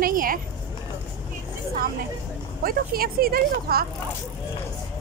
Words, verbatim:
नहीं है सामने, वही तो के एफ सी इधर ही तो था।